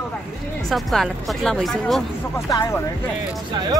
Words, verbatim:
सबको हालत पतला भइसक्यो।